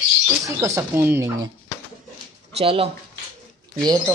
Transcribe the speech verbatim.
किसी को सुकून नहीं है। चलो ये तो